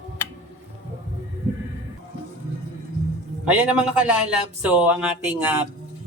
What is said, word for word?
Ayan na mga kalalab, so ang ating uh,